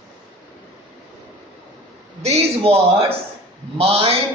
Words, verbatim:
These words, mind,